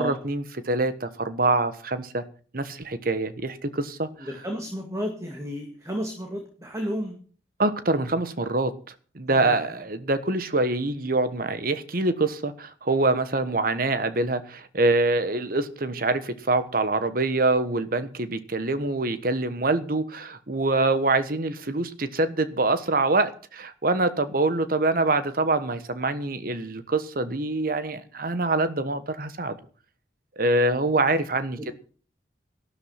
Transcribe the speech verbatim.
مرّة، آه. اتنين، في تلاتة، في أربعة، في خمسة، نفس الحكاية، يحكي قصة لخَمَس مرّات، يعني خَمَس مرّات بحالهم! أكتر من خَمَس مرّات، ياه! ده ده كل شوية ييجي يقعد معايا، يحكي لي قصة، هو مثلًا معاناة قابلها، آآ القسط مش عارف يدفعه بتاع العربية والبنك بيكلّمه ويكلّم والده و وعايزين الفلوس تتسدد بأسرع وقت، وأنا طَب باقول له طَب أنا بعد طبعًا ما هيسمّعني القصة دي يعني أنا على قد ما أقدر هاساعده، آآ هو عارف عنّي كده.